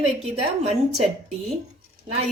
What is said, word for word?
வைக்கிற மண் சட்டி நான்